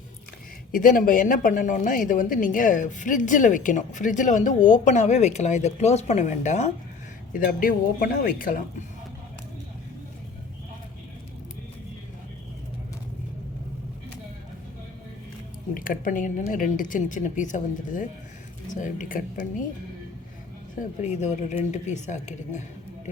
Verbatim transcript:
இதை நம்ம என்ன பண்ணணும்னா இதை வந்து நீங்கள் ஃப்ரிட்ஜில் வைக்கணும். ஃப்ரிட்ஜில் வந்து ஓப்பனாகவே வைக்கலாம், இதை க்ளோஸ் பண்ண வேண்டாம், இதை அப்படியே ஓப்பனாக வைக்கலாம். இப்படி கட் பண்ணிங்கன்னா ரெண்டு சின்ன சின்ன பீஸாக வந்துடுது. ஸோ இப்படி கட் பண்ணி ஸோ இப்படி இது ஒரு ரெண்டு பீஸ் ஆக்கிடுங்க.